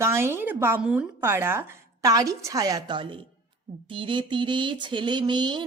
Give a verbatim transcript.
তাঁয়ের বামুন পাড়া তারই ছায়া তলে তীরে তীরে ছেলে মেয়ে